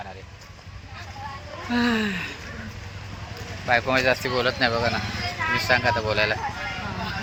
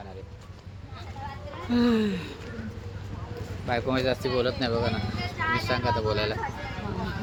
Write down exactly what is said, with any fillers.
बायको मध्ये जास्ती बोलत नाही बघा ना, तुम्ही सांगा आता बोलायला.